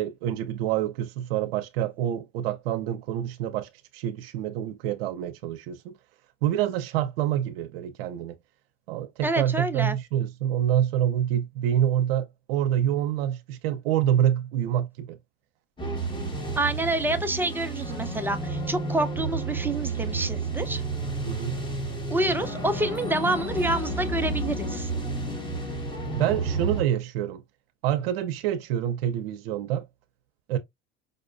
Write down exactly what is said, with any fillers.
önce bir dua okuyorsun, sonra başka o odaklandığın konu dışında başka hiçbir şey düşünmeden uykuya dalmaya çalışıyorsun. Bu biraz da şartlama gibi böyle kendini. Ama tekrar Evet tekrar öyle. düşünüyorsun. Ondan sonra bu ge- beyni orada orada yoğunlaşmışken orada bırakıp uyumak gibi. Aynen öyle. Ya da şey görürüz mesela. Çok korktuğumuz bir film izlemişizdir. Hı hı. Uyuruz. O filmin devamını rüyamızda görebiliriz. Ben şunu da yaşıyorum. Arkada bir şey açıyorum televizyonda.